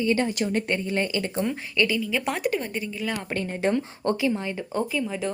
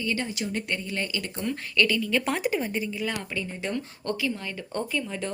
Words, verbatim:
ஏதாச்சும் ஒன்று தெரியல எதுக்கும் ஏடி நீங்கள் பார்த்துட்டு வந்துடுங்களா அப்படின்னதும் ஓகே மது ஓகே மது